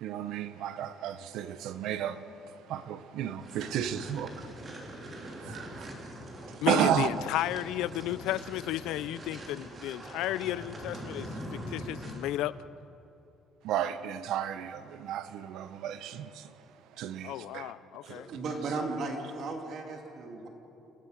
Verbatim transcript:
You know what I mean? Like I, I just think it's a made up, like a, you know, fictitious book. Meaning the entirety of the New Testament? So you're saying you think that the entirety of the New Testament is fictitious, made up? Right, the entirety of it, Matthew to Revelations, to me. Oh, wow, okay. But, but I'm like, I was asking,